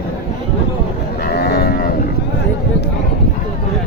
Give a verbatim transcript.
(no speech)